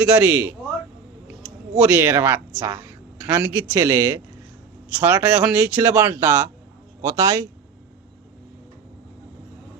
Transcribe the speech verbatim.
গাড়ি ওরে এর বাচ্চা খানকির ছেলে ছড়াটা যখন নিয়েছিল বানটা কোথায়